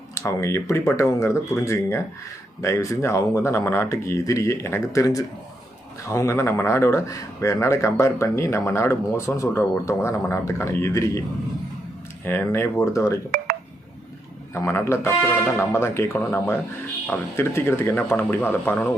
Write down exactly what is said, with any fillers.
அவங்க எப்படிப்பட்டவங்கிறத புரிஞ்சுக்கிங்க. தயவு செஞ்சு அவங்க தான் நம்ம நாட்டுக்கு எதிரியே எனக்கு தெரிஞ்சு. அவங்க தான் நம்ம நாடோட வேறு நாடை கம்பேர் பண்ணி நம்ம நாடு மோசம்னு சொல்கிற ஒருத்தவங்க தான் நம்ம நாட்டுக்கான எதிரியே என்னையை பொறுத்த வரைக்கும். நம்ம நாட்டில் தப்பு நடந்தால் நம்ம தான் கேட்கணும். நம்ம அதை திருத்திக்கிறதுக்கு என்ன பண்ண முடியுமோ அதை பண்ணணும்.